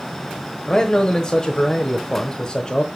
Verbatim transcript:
I have known them in such a variety of forms, with such